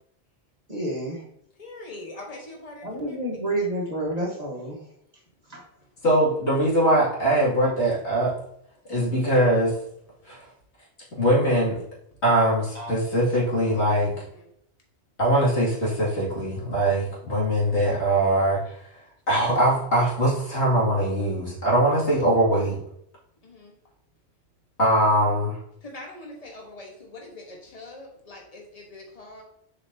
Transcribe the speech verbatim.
Yeah. Period. Okay, she a part of the I'm just community. breathing through. That's all. So the reason why I had brought that up is because women, um, specifically, like I want to say specifically, like women that are, I, I, I, what's the term I want to use? I don't want to say overweight. Mm-hmm. Um, Cause I don't want to say overweight too. What is it? A chub? Like is is it called?